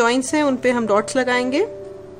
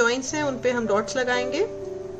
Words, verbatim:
Joints हैं उन पे हम डॉट्स लगाएंगे।